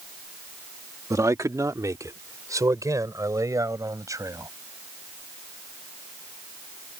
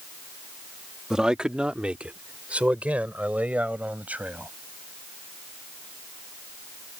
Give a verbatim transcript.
But I could not make it, so again I lay out on the trail.